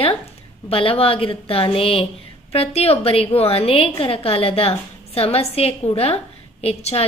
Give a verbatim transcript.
ಬಲವಾಗಿರುತ್ತಾನೆ. ಪ್ರತಿಯೊಬ್ಬರಿಗೂ ಅನೇಕರ ಕಾಲದ ಸಮಸ್ಯೆ ಕೂಡ ಹೆಚ್ಚಾಗಿ